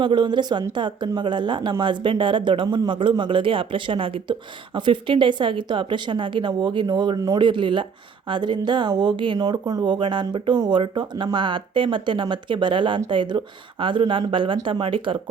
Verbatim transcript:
ಮಗಳು ಅಂದರೆ ಸ್ವಂತ ಅಕ್ಕನ ಮಗಳಲ್ಲ, ನಮ್ಮ ಹಸ್ಬೆಂಡ್ ಅವರ ದೊಡ್ಡಮ್ಮನ ಮಗಳು. ಮಗಳಿಗೆ ಆಪ್ರೇಷನ್ ಆಗಿತ್ತು, ಫಿಫ್ಟೀನ್ ಡೇಸ್ ಆಗಿತ್ತು ಆಪ್ರೇಷನ್ ಆಗಿ. ನಾವು ಹೋಗಿ ನೋ ನೋಡಿರಲಿಲ್ಲ ಆದ್ದರಿಂದ ಹೋಗಿ ನೋಡ್ಕೊಂಡು ಹೋಗೋಣ ಅಂದ್ಬಿಟ್ಟು ಹೊರಟು. ನಮ್ಮ ಅತ್ತೆ ಮತ್ತು ನಮ್ಮ ಅತ್ತಿಗೆ ಬರಲ್ಲ ಅಂತ ಇದ್ದರು, ಆದರೂ ನಾನು ಬಲವಂತ ಮಾಡಿ ಕರ್ಕೊಂಡು